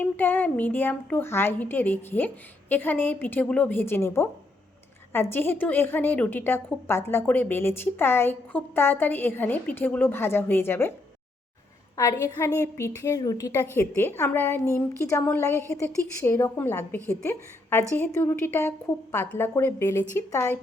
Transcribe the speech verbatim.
ফ্লেমটা medium to high হিটে রেখে এখানে পিঠেগুলো ভেজে নেব। আর যেহেতু এখানে রুটিটা খুব পাতলা করে বেলেছি, তাই খুব তাড়াতাড়ি এখানে পিঠেগুলো ভাজা হয়ে যাবে। আর এখানে পিঠের রুটিটা খেতে আমরা নিমকি যেমন লাগে খেতে ঠিক সেই রকম লাগবে খেতে। আর যেহেতু রুটিটা খুব পাতলা করে বেলেছি, তাই